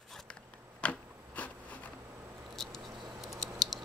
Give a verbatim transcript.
(no speech)